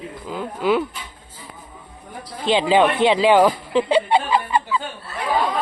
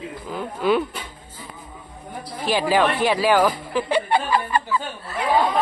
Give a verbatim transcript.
อืมอืมเครียดแล้วเครียดแล้ว